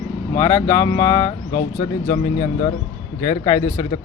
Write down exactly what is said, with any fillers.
મારા ગામમાં ગૌચરની જમીનની અંદર ગેરકાયદેસર રીતે